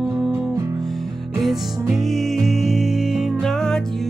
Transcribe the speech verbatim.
It's me, not you.